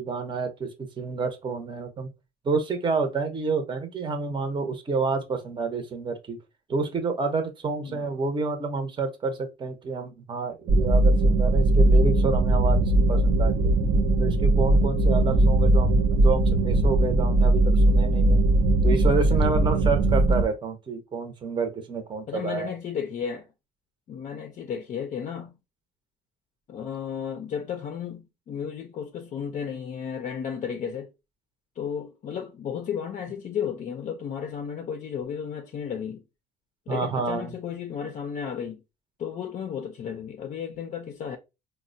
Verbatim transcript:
गाना है तो इसके सिंगर्स कौन है मतलब। तो उससे क्या होता है कि ये होता है ना कि हमें मान लो उसकी आवाज़ पसंद आ गई सिंगर की, तो उसके जो अदर सॉन्ग्स हैं वो भी मतलब हम सर्च कर सकते हैं कि हम हाँ ये अगर सिंगर है इसके लिरिक्स और हमें आवाज़ इसकी पसंद आ रही है, तो इसके कौन कौन से अलग सॉन्ग है जो हम जो हमसे मिस हो गए, जो हमने अभी तक सुने नहीं है। तो इस वजह से मैं मतलब सर्च करता रहता हूँ कि कौन सिंगर किसने कौन अच्छा, सा मैंने गाया ना है। एक चीज़ देखी है मैंने एक चीज़ देखी है कि ना अ, जब तक हम म्यूज़िक को उसके सुनते नहीं हैं रैंडम तरीके से, तो मतलब बहुत सी बार ना ऐसी चीज़ें होती हैं, मतलब तुम्हारे सामने ना कोई चीज़ होगी तो तुम्हें अच्छी नहीं लगेगी, हाँ लेकिन अचानक हाँ। से कोई चीज़ तुम्हारे सामने आ गई, तो वो तुम्हें बहुत अच्छी लगेगी। अभी एक दिन का किस्सा है